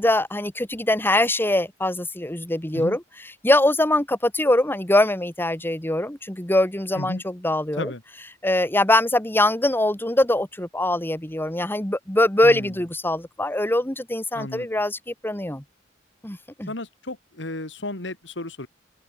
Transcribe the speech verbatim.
da, hani, kötü giden her şeye fazlasıyla Hı hı. üzülebiliyorum. Ya o zaman kapatıyorum, hani, görmemeyi tercih ediyorum çünkü gördüğüm Hı zaman hı. çok dağılıyorum. Tabii. Eee, ya, ben mesela bir yangın olduğunda da oturup ağlayabiliyorum. Ya, hani, bö bö böyle bir Hımm. duygusallık var. Öyle olunca da insan tabii Anladım. birazcık yıpranıyor. Sana çok, eee, son net bir soru sorayım.